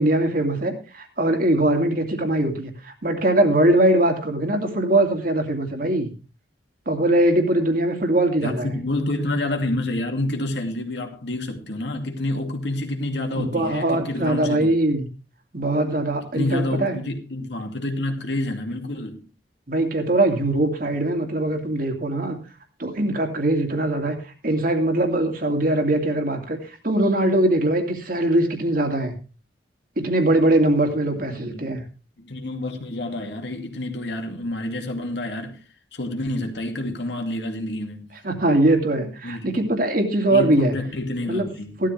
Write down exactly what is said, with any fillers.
India में famous है और गवर्नमेंट की अच्छी कमाई होती है, बट क्या अगर वर्ल्ड वाइड बात करोगे ना तो फुटबॉल सबसे ज्यादा फेमस है भाई। पॉपुलैरिटी पूरी दुनिया में फुटबॉल की यार ज्यादा है। फुटबॉल तो इतना ज्यादा फेमस है यार, उनकी तो सैलरी भी आप देख सकते हो ना, कितनी ऑक्यूपेंसी कितनी ज्यादा होती है बहुत क्रिकेट ग्राउंड ज्यादा से तो। भाई, बहुत ज्यादा। इतनी ज्यादा इनफैक्ट पता है occupancy- वहां पे तो इतना क्रेज है ना, बिल्कुल। भाई, क्या तो रहा यूरोप साइड में, मतलब अगर तुम देखो ना तो इनका क्रेज इतना ज्यादा है। इनफैक्ट मतलब सऊदी अरबिया की अगर बात करें, तुम रोनाल्डो की देख लो भाई कि सैलरीज कितनी ज्यादा है, इतने बड़े बड़े नंबर्स में लोग पैसे लेते हैं। इतनी नंबर्स में ज्यादा है यार, इतनी तो यार हमारे जैसा बंदा यार सोच भी नहीं सकता कि कभी कमा लेगा जिंदगी में। हाँ, ये तो है। लेकिन लेकिन पता है एक चीज और टीम भी है, कॉन्ट्रैक्ट इतने का मतलब भाई।